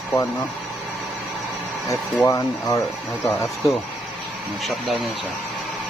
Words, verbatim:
F one, no? F one or ito, F two. Shutdown yan siya.